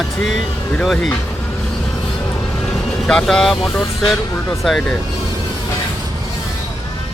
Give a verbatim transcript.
আছি বিরোহী টাটা মোটরসের উল্টো সাইডে।